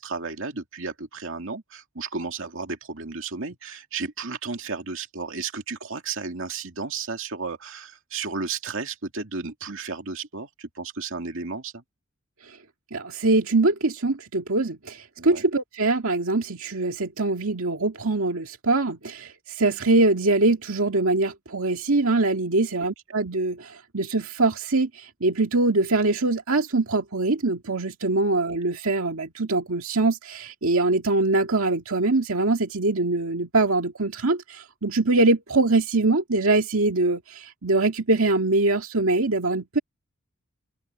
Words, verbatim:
travail-là depuis à peu près un an, où je commence à avoir des problèmes de sommeil, j'ai plus le temps de faire de sport. Est-ce que tu crois que ça a une incidence ça sur, heu, sur le stress peut-être de ne plus faire de sport? Tu penses que c'est un élément ça? Alors, c'est une bonne question que tu te poses. Ce que Ouais. tu peux faire, par exemple, si tu as cette envie de reprendre le sport, ça serait, heu, d'y aller toujours de manière progressive, hein. Là, l'idée, c'est vraiment OK. pas de de se forcer, mais plutôt de faire les choses à son propre rythme pour justement, heu, le faire, heu, bah, tout en conscience et en étant en accord avec toi-même. C'est vraiment cette idée de ne ne pas avoir de contraintes. Donc tu peux y aller progressivement. Déjà essayer de de récupérer un meilleur sommeil, d'avoir une